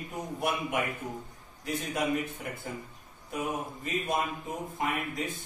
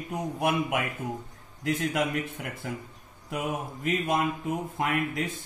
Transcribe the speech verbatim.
to one by two. This is the mixed fraction. So we want to find this